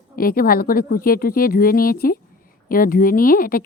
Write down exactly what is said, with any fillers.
এটাকে ভালো করে কুচিয়ে টুচিয়ে ধুয়ে নিয়েছি। এবার ধুয়ে নিয়ে এটা